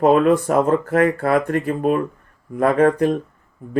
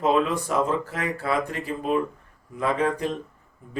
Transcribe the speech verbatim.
പൗലോസ് അവർക്കായി കാത്തിരിക്കുമ്പോൾ നഗരത്തിൽ